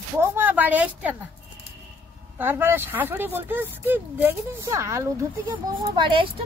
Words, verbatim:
বৌমা বাড়ি আসছে না। তারপরে শাশুড়ি বলতে কি দেখিনি যে আলু ধুতে গিয়ে বৌমা বাড়ি আসছে